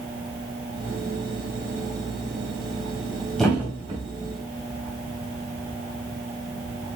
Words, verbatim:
(no speech)